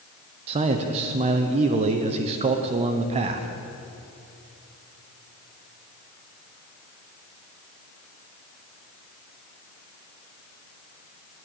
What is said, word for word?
Scientist smiling evilly as he skulks along the path.